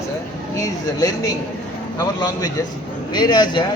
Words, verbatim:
He is learning our languages, whereas